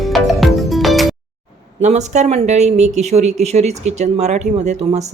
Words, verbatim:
नमस्कार मंडळी, मी किशोरी किशोरीज किचन मराठीमध्ये तुम्हा